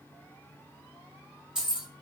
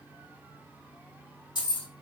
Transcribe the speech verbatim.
(no speech)